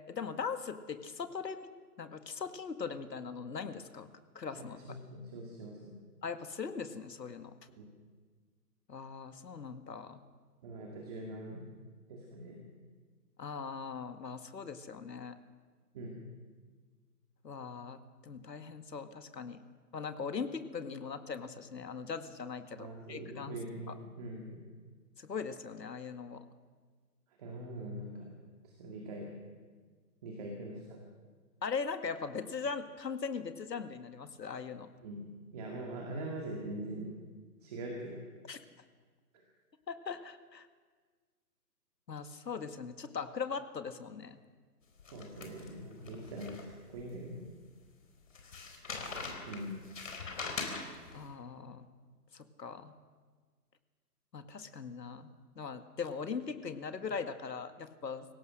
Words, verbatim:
でもダンスって基礎トレみなんか基礎筋トレみたいなのないんですか、クラスの中で。仕事します。あ、やっぱするんですね、そういうの。ああ、そうなんだ。だからやっぱ柔軟ですかね。ああ、まあそうですよね。うん。わあ、でも大変そう、確かに。まあなんかオリンピックにもなっちゃいましたしね、あのジャズじゃないけど、ブレイクダンスとか。うん。すごいですよね、ああいうのも。だからもうなんか、ちょっと理解、理解不能さ。あれなんかやっぱ別じゃん、完全に別ジャンルになります、ああいうの。うん。いや、もうあれはマジで全然違うけど。まあそうですよね、ちょっとアクロバットですもんね。そうですね。できたらかっこいいんだけど。うん。ああ、そっか。まあ確かにな。まあでもオリンピックになるぐらいだから、やっぱ